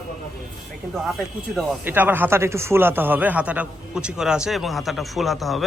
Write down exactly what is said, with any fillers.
কিন্তু হাতায় কুচি দেওয়া আছে। এটা আবার হাতাটা একটু ফুল হাতা হবে, হাতাটা কুচি করা আছে এবং হাতাটা ফুল হাতা হবে।